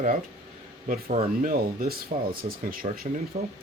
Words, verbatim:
out. But for our mill, this file, it says construction info.